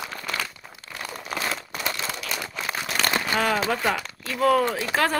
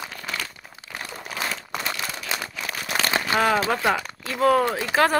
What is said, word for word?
아, 맞다. 이거, 이 과자